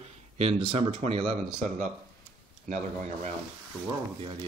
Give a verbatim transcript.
in December twenty eleven to set it up. Now they're going around the world with the idea.